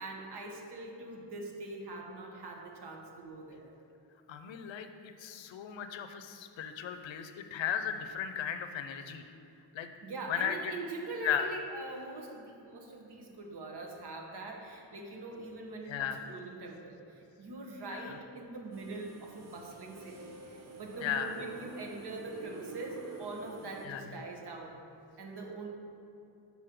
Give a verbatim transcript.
And I still to this day have not had the chance to go there. I mean, like it's so much of a spiritual place. It has a different kind of energy. Like Yeah, when I I mean, did, in general, I feel yeah, like uh, most of the most of these gurdwaras have that. Like you know, even when it comes to yeah, Golden Temple, you're right in the middle of a bustling city, but the yeah, moment you enter the premises, all of that just yeah. dies down, and the only